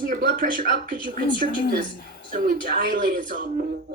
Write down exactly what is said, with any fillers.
your blood pressure up because you constricted this. So we dilate it all more.